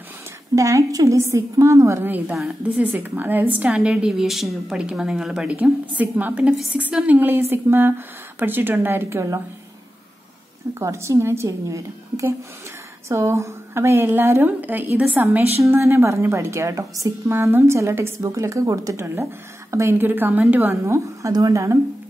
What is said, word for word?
Actually, sigma is this is sigma. That is standard deviation. Sigma. In physics, you sigma. Okay. So, this is summation. Sigma is a textbook. I have a comment.